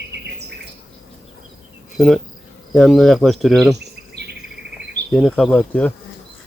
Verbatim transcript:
Şunu yanına yaklaştırıyorum. Yeni kabartıyor.